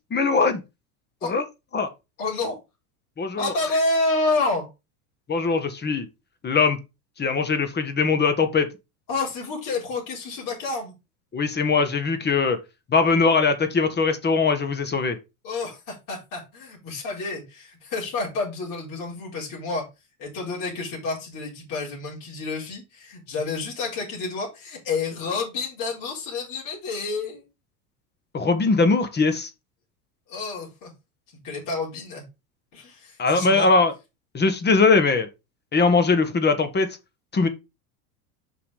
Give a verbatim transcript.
Melouane. Oh. Ah. Oh non. Bonjour. Ah maman. Bonjour, je suis l'homme qui a mangé le fruit du démon de la tempête. Ah, c'est vous qui avez provoqué ce vacarme? Oui, c'est moi. J'ai vu que Barbe Noire allait attaquer votre restaurant et je vous ai sauvé. Oh, vous saviez, je n'aurais pas besoin de vous parce que moi, étant donné que je fais partie de l'équipage de Monkey D. Luffy, j'avais juste à claquer des doigts et Robin d'Amour serait venu m'aider. Robin d'Amour, qui est-ce? Oh, tu ne connais pas Robin? Ah non, mais alors, je suis désolé, mais ayant mangé le fruit de la tempête, tous mes...